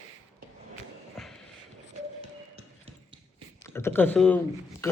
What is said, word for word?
आता कसं